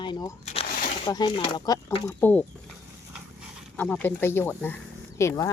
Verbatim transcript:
เนาะแล้วก็ให้มาเราก็เอามาปลูกเอามาเป็นประโยชน์นะเห็นว่า